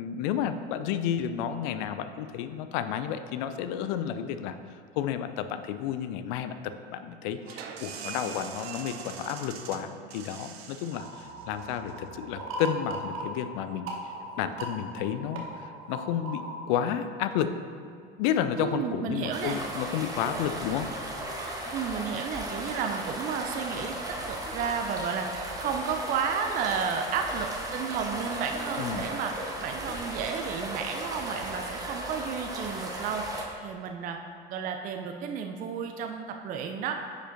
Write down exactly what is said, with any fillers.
Nếu mà bạn duy trì được nó, ngày nào bạn cũng thấy nó thoải mái như vậy thì nó sẽ đỡ hơn là cái việc là hôm nay bạn tập bạn thấy vui nhưng ngày mai bạn tập bạn lại thấy, ủa, nó đau quá, nó nó mệt quá, nó áp lực quá. Thì đó, nói chung là làm sao để thật sự là cân bằng được cái việc mà mình bản thân mình thấy nó nó không bị quá áp lực. Biết là nó trong khuôn khổ Ừm, mình nhưng mà hiểu không nè. nó không bị quá áp lực, đúng không? Ừm, mình hiểu nè, kiểu như là, mình cũng, ơ, suy nghĩ tích cực ra và, gọi là, không có quá là áp lực tinh thần lên bản thân để Ừm, mà bản thân dễ bị nản, đúng hông bạn? Và sẽ không có duy trì được lâu thì mình, à, gọi là, tìm được cái niềm vui trong tập luyện đó.